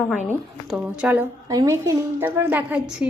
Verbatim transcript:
হয়নি, তো চলো আমি মেখে নিই, তারপর দেখাচ্ছি।